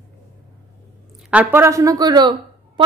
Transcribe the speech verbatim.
আর পড়াশোনা করো।